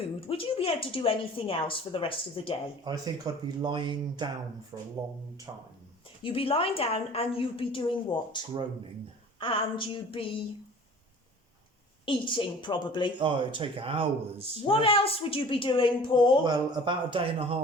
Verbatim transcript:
Would you be able to do anything else for the rest of the day? I think I'd be lying down for a long time. You'd be lying down and you'd be doing what? Groaning. And you'd be eating, probably. Oh, it'd take hours. What yeah. else would you be doing, Paul? Well, about a day and a half